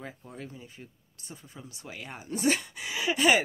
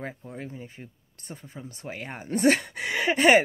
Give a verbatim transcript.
or even if you suffer from sweaty hands,